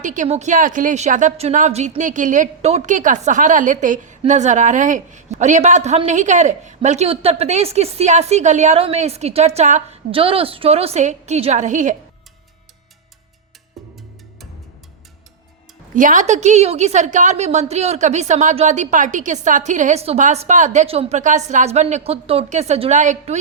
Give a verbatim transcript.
Party के मुखिया अखिलेश यादव चुनाव जीतने के लिए टोटके का सहारा लेते नजर आ रहे हैं। और ये बात हम नहीं कह रहे, बल्कि उत्तर प्रदेश की सियासी गलियारों में इसकी चर्चा जोरों शोरों से की जा रही है। यहां तक कि योगी सरकार में मंत्री और कभी समाजवादी पार्टी के साथी रहे सुभाषपा अध्यक्ष ओम प्रकाश राजभर ने खुद टोटके से जुड़ा एक ट्वीट